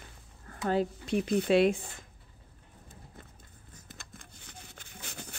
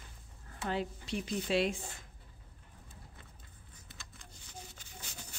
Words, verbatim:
Hi, pee pee face.